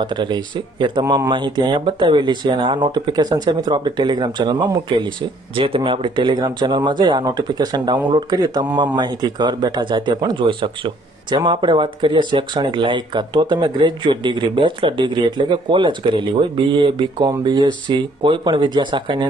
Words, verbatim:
માત્ર રહેશે એ તમામ માહિતી અહીંયા બતાવેલી છે અને આ નોટિફિકેશન છે મિત્રો આપણી ટેલિગ્રામ ચેનલમાં મૂકેલી છે, જે તમે આપણી ટેલિગ્રામ ચેનલમાં જઈ આ નોટિફિકેશન ડાઉનલોડ કરી તમામ માહિતી ઘર બેઠા જાતે પણ જોઈ શકશો. જેમાં આપણે વાત કરીએ શૈક્ષણિક લાયકાત, તો તમે ગ્રેજ્યુએટ ડિગ્રી, બેચલર ડિગ્રી એટલે કે કોલેજ કરેલી હોય, બીએ, બીકોમ, બીએસસી કોઈ પણ વિદ્યા શાખાની